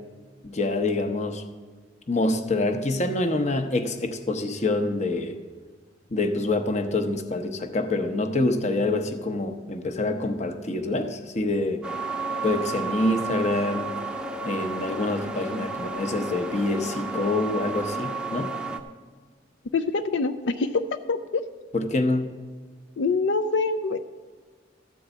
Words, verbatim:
ya digamos, mostrar, quizá no en una ex exposición de, de, pues voy a poner todos mis cuadritos acá, pero ¿no te gustaría algo así como empezar a compartirlas? Así de, puede que sea en Instagram, en algunas páginas como esas de B S C O o algo así, ¿no? Pues fíjate que no. ¿Por qué no? No sé, güey.